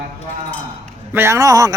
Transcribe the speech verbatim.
ไม่ยังนอกห้อง